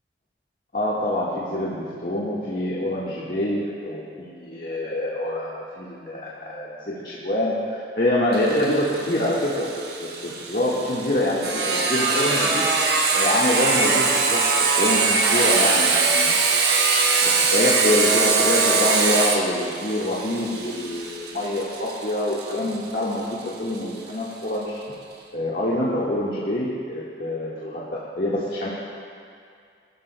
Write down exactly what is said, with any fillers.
اه طبعا في جزيره جفتون، وفي اورنج باي، وفي آه، في ال- آه، جزيره شدوان. هي ما هي فيها جزر كتير على فكره في في في الجزر. في جزيره يعني جزيره اورنج دي هي عامله زي مالديف بالظبط، بس هي مش جزيره يعني يعني واخد بالك. هي فيها فيها الرمله والبير رهيب والميه صافيه والكلام بتاع المالديف ده كله موجود هنا في اورنج آه، ايلاند او اورنج باي آه، في في الغردقه. هي بس